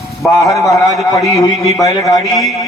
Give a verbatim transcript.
बाहर महाराज पड़ी हुई थी बैलगाड़ी।